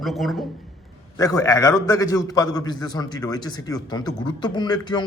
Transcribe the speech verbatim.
গুলো করবো। দেখো, এগারোর দাগে যে উৎপাদক বিশ্লেষণটি রয়েছে সেটি অত্যন্ত গুরুত্বপূর্ণ একটি অঙ্ক।